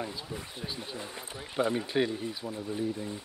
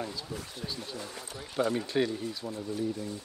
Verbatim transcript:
But I mean, clearly he's one of the leading